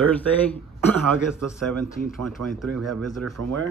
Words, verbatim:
Thursday, August the seventeenth, twenty twenty-three. We have a visitor from where?